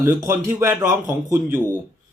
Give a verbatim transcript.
หรือคนที่แวดล้อมของคุณอยู่